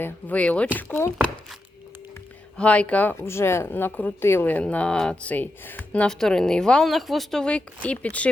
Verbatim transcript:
вилочку. Гайка вже накрутили на цей на вторинний вал на хвостовик і підшипник